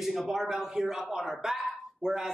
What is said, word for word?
Using a barbell here up on our back, whereas